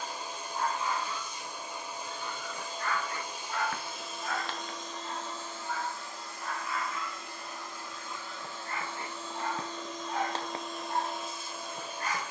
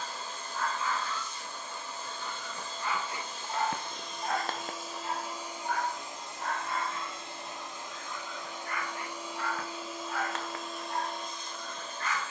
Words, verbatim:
(no speech)